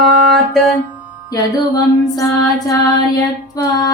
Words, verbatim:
यदुवंसाचार्यत्वात्